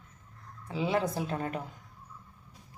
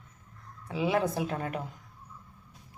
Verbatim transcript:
നല്ല റിസൾട്ടാണ് കേട്ടോ.